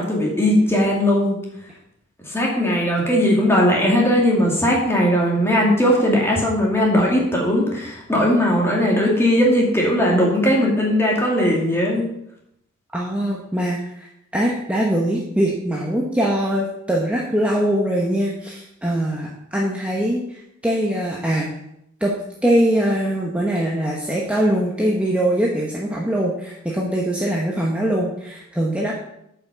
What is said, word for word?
tôi bị y chang luôn. Sát ngày rồi cái gì cũng đòi lẹ hết đó, nhưng mà sát ngày rồi mấy anh chốt cho đã, xong rồi mấy anh đổi ý tưởng, đổi màu, đổi này đổi kia, giống như kiểu là đụng cái mình in ra có liền vậy. Ờ, mà đã, đã gửi duyệt mẫu cho từ rất lâu rồi nha. Ờ, anh thấy cái ờ, à cái, cái ờ, bữa này là, là sẽ có luôn cái video giới thiệu sản phẩm luôn, thì công ty tôi sẽ làm cái phần đó luôn. Thường cái đó